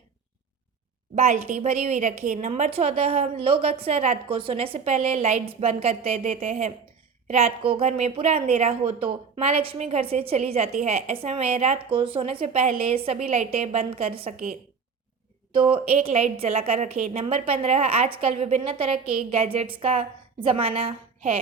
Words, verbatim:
बाल्टी भरी हुई रखी। नंबर चौदह, लोग अक्सर रात को सोने से पहले लाइट्स बंद करते देते हैं। रात को घर में पूरा अंधेरा हो तो माँ लक्ष्मी घर से चली जाती है। ऐसे में रात को सोने से पहले सभी लाइटें बंद कर सके तो एक लाइट जलाकर रखें। नंबर पंद्रह, आजकल विभिन्न तरह के गैजेट्स का ज़माना है।